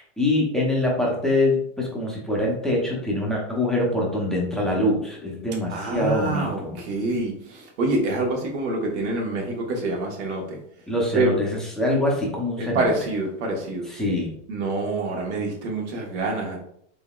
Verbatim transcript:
Y en la parte, de, pues como si fuera el techo, tiene un agujero por donde entra la luz. Es demasiado Ah, ok. bonito. Oye, es algo así como lo que tienen en México que se llama cenote. Los Pero cenotes es algo así como un es cenote. parecido, es parecido. Sí. No, ahora me diste muchas ganas.